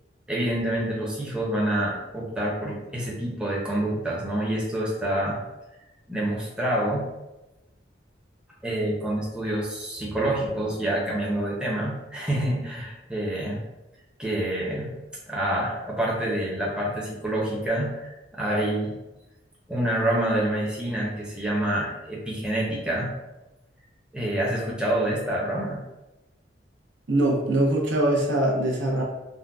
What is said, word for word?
evidentemente los hijos van a optar por ese tipo de conductas, ¿no? Y esto está demostrado eh, con estudios psicológicos, ya cambiando de tema, eh, que a, aparte de la parte psicológica, hay una rama de la medicina que se llama epigenética. Eh, ¿has escuchado de esta rama? No, no he escuchado esa, de esa rama.